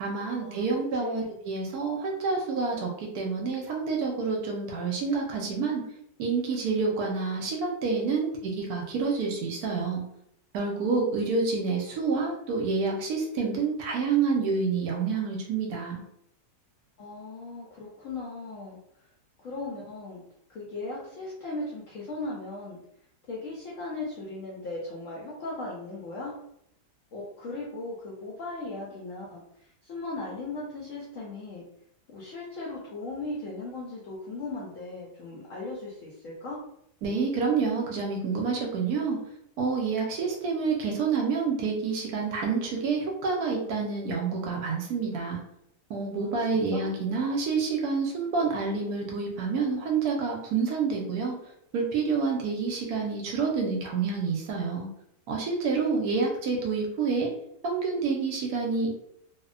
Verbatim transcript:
다만 대형 병원에 비해서 환자 수가 적기 때문에 상대적으로 좀 덜 심각하지만 인기 진료과나 시간대에는 대기가 길어질 수 있어요. 결국 의료진의 수와 또 예약 시스템 등 다양한 요인이 영향을 줍니다. 아, 그렇구나. 그러면 그 예약 시스템을 좀 개선하면 대기 시간을 줄이는데 정말 효과가 있는 거야? 어, 그리고 그 모바일 예약이나 숨은 알림 같은 시스템이 뭐 실제로 도움이 되는 건지도 궁금한데 좀 알려줄 수 있을까? 네, 그럼요. 그 점이 궁금하셨군요. 어, 예약 시스템을 개선하면 대기 시간 단축에 효과가 있다는 연구가 많습니다. 어, 아, 모바일 진짜? 예약이나 실시간 순번 알림을 도입하면 환자가 분산되고요. 불필요한 대기 시간이 줄어드는 경향이 있어요. 어, 실제로 예약제 도입 후에 평균 대기 시간이